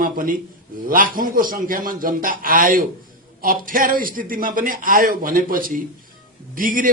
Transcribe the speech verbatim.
पनि लाखौंको संख्यामा जनता आयो, अप्ठ्यारो स्थितिमा पनि आयो भनेपछि बिग्रे